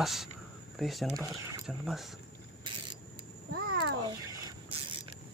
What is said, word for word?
Lepas, please jangan lepas, jangan lepas. Wow.